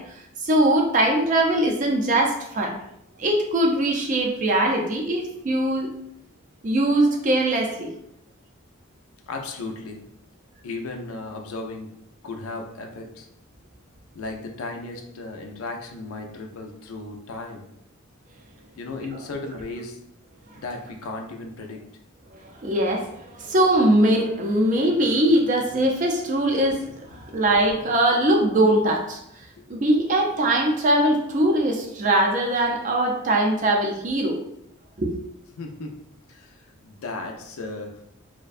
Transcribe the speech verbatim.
So, time travel isn't just fun. It could reshape reality if you used carelessly. Absolutely. Even uh, observing could have effects, like the tiniest uh, interaction might ripple through time, you know, in certain ways that we can't even predict. Yes. So may, maybe the safest rule is like uh, look, don't touch. Be a time travel tourist rather than a time travel hero. That's uh,